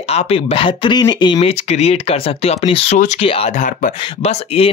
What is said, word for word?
आप एक बेहतरीन इमेज क्रिएट कर सकते हो अपनी सोच के आधार पर। बस ये